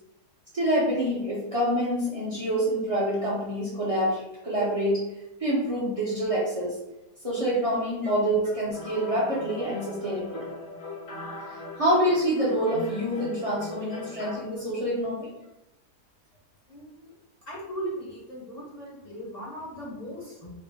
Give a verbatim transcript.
Still, I believe if governments, N G Os, and private companies collab- collaborate to improve digital access, social economy models can scale rapidly and sustainably. How do you see the role of youth in transforming and strengthening the social economy? Mm, I truly believe the youth will play one of the most